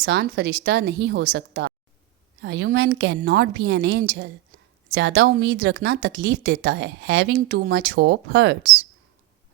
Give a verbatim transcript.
इंसान फरिश्ता नहीं हो सकता। A human cannot be an angel. ज़्यादा उम्मीद रखना तकलीफ देता है। Having too much hope hurts.